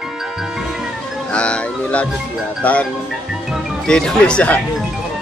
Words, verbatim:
Nah, inilah kegiatan di Indonesia.